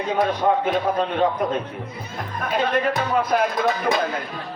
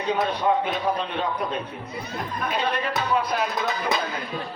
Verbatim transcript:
Short করে কত রক্ত হয়েছে। মশা রক্ত হয় নাই।